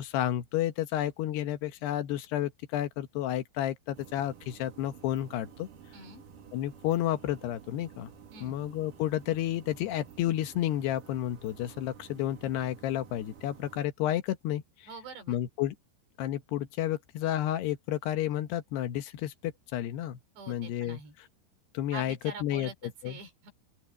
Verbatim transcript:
सांगतोय त्याचं ऐकून घेण्यापेक्षा हा दुसरा व्यक्ती काय करतो, ऐकता-ऐकता त्याच्या खिशातनं फोन काढतो हं, आणि फोन वापरत राहतो नाही का. हं. मग अ, कुठेतरी त्याची ॲक्टिव्ह लिसनिंग जे आपण म्हणतो, जसं लक्ष देऊन त्यांना ऐकायला पाहिजे, त्याप्रकारे तो ऐकत नाही. हो, बरोबर. मग पुढ आणि पुढच्या व्यक्तीचा हा एक प्रकारे म्हणतात ना, डिसरिस्पेक्ट झाली ना, हो, ते पण म्हणजे आहे. तुम्ही हा ऐकत बिचारा नाहीयेत बोलतच त्याचं. आहे.